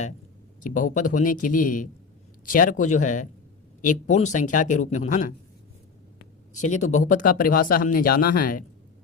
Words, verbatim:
कि बहुपद होने के लिए चर को जो है एक पूर्ण संख्या के रूप में होना ना। चलिए, तो बहुपद का परिभाषा हमने जाना है